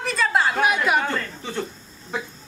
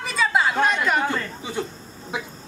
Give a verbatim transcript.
Bisa bagus. Tuh, tuh, tuh.